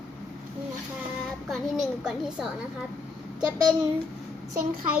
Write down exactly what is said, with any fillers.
นี่นะครับก่อนที่หนึ่งก่อนที่สองนะครับจะเป็นเส้นไข่